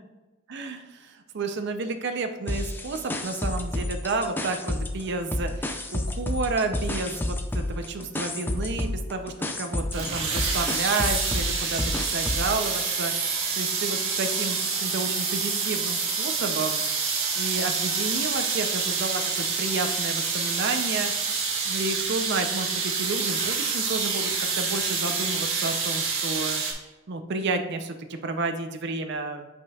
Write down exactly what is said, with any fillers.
Слушай, ну великолепный способ на самом деле, да, вот так вот без укора, без вот этого чувства вины, без того, чтобы кого-то там заставлять или куда-то писать, жаловаться. То есть ты вот таким каким-то очень позитивным способом и объединила всех, и создала какое-то приятное воспоминание. Ну и кто знает, может быть, эти люди в будущем тоже будут как-то больше задумываться о том, что ну, приятнее все-таки проводить время